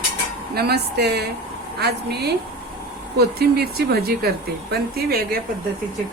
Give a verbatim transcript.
नमस्ते. आज मी कोथिंबीरची भजी करते, पण ती वेगळ्या पद्धतीची